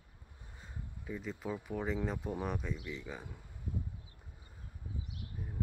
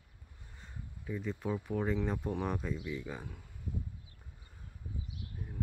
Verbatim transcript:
Ready for pouring na po mga kaibigan. Ayan.